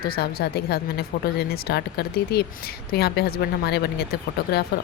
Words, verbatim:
तो साहबजादे के साथ मैंने फ़ोटो लेनी स्टार्ट कर दी थी। तो यहाँ पे हस्बैंड हमारे बन गए थे फ़ोटोग्राफ़र